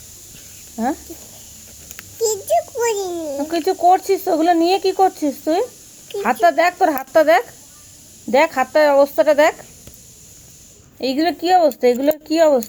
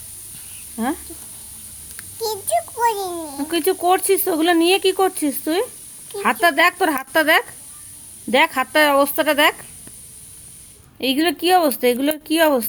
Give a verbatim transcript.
হ্যাঁ কিছু করিনি। কিছু করছিস তো, ওগুলো নিয়ে কি করছিস তুই? হাতটা দেখ, তোর হাতটা দেখ, দেখ হাতটার অবস্থাটা দেখ। এইগুলো কি অবস্থা, এগুলোর কি অবস্থা?